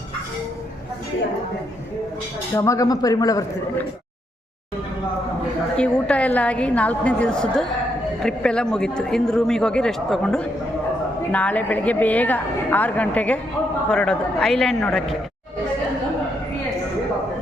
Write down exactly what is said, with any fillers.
ಘಮ ಘಮ ಪರಿಮಳ ಬರ್ತಿದೆ. ಈ ಊಟ ಎಲ್ಲ ಆಗಿ ನಾಲ್ಕನೇ ದಿವಸದ್ದು ಟ್ರಿಪ್ ಎಲ್ಲ ಮುಗೀತು. ಇಂದು ರೂಮಿಗೆ ಹೋಗಿ ರೆಸ್ಟ್ ತೊಗೊಂಡು ನಾಳೆ ಬೆಳಗ್ಗೆ ಬೇಗ ಆರು ಗಂಟೆಗೆ ಹೊರಡೋದು ಐಲ್ಯಾಂಡ್ ನೋಡೋಕ್ಕೆ.